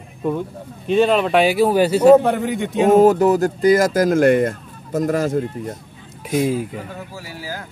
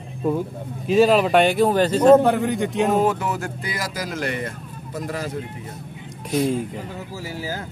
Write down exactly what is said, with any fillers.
ਕਿਹਦੇ ਨਾਲ ਵਟਾਇਆ ਕਿਉਂ ਵੈਸੇ ਉਹ ਫਰਵਰੀ ਦਿੱਤੀ ਉਹ ਦੋ ਦਿੱਤੇ ਆ ਤਿੰਨ ਲਏ ਆ ਪੰਦਰਾਂ ਸੌ ਰੁਪਇਆ ਠੀਕ ਹੈ।